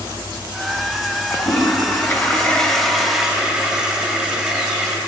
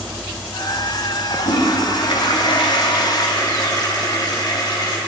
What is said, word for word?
(no speech)